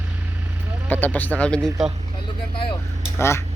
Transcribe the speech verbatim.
Patapos na kami dito. Saan lugar tayo? Ha?